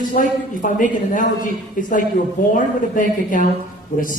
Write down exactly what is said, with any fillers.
It's like, if I make an analogy, it's like you're born with a bank account with a